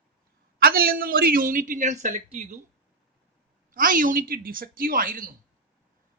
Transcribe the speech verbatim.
അതിൽ നിന്നും ഒരു യൂണിറ്റ് ഞാൻ സെലക്ട് ചെയ്തു. ആ യൂണിറ്റ് ഡിഫക്റ്റീവ് ആയിരുന്നു.